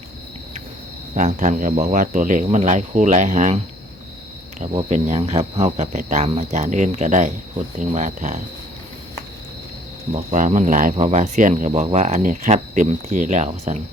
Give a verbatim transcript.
บางท่านก็บอกว่าตัวเลขมันหลายคู่หลายหางครับว่าเป็นยังครับเข้ากับไปตามอาจารย์อื่นก็ได้พูดถึงว่าถ้าบอกว่ามันหลายเพราะว่าเซียนก็บอกว่าอันนี้คัดเต็มที่แล้วสัน